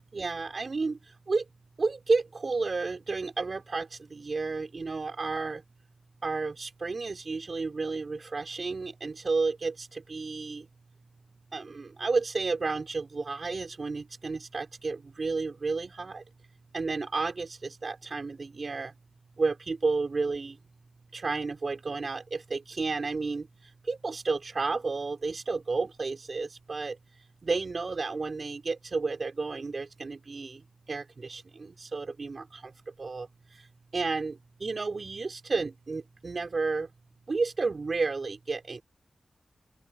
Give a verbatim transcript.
Yeah, I mean, we we get cooler during other parts of the year. You know, our our spring is usually really refreshing until it gets to be, um, I would say around July is when it's going to start to get really, really hot. And then August is that time of the year where people really try and avoid going out if they can. I mean, people still travel, they still go places, but they know that when they get to where they're going, there's going to be air conditioning, so it'll be more comfortable. And, you know, we used to n- never, we used to rarely get